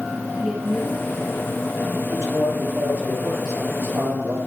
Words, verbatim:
Thank you.